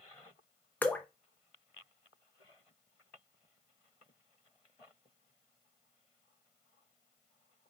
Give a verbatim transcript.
(no speech)